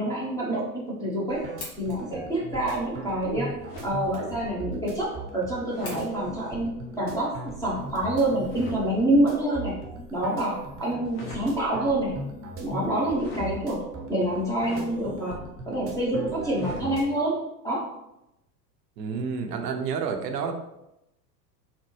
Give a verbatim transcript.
anh vận động cái tập thể dục ấy thì nó sẽ tiết ra những cái uh, gọi sao là những cái chất ở trong cơ thể anh, làm cho anh cảm giác sảng khoái hơn này, tinh thần anh minh mẫn hơn này, đó, và anh sáng tạo hơn này. Đó, đó là những cái kiểu để làm cho anh được uh, có thể xây dựng phát triển bản thân em hơn đó. Ừ, anh anh nhớ rồi, cái đó